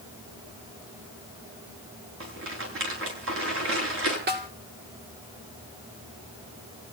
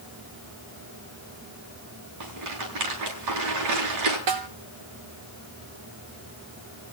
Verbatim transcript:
(no speech)